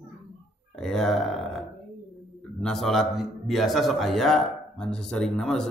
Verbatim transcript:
aya na salat biasa sok aya ngan sesering nama